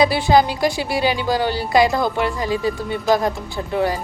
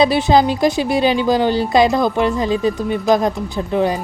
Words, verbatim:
त्या दिवशी आम्ही कशी बिर्याणी बनवली, काय धावपळ झाली ते तुम्ही बघा तुमच्या डोळ्यांनी.